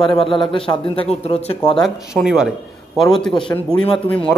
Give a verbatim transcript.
বারে বাদলা লাগলে সাত দিন থাকে, উত্তর হচ্ছে ক দাগ শনিবারে। পরবর্তী কোশ্চেন, বুড়িমা তুমি মর